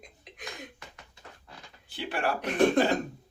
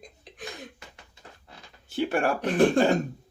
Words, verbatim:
Keep it up and, and